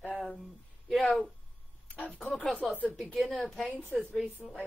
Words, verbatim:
Um, you know, I've come across lots of beginner painters recently